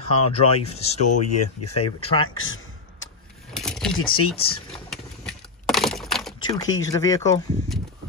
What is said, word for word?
hard drive to store your, your favourite tracks, heated seats, two keys for the vehicle,